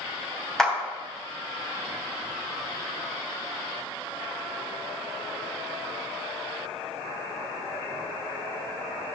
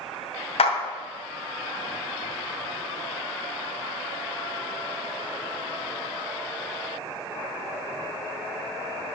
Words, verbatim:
(no speech)